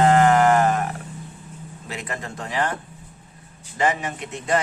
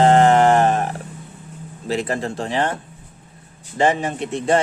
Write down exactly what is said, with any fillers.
berikan contohnya. Dan yang ketiga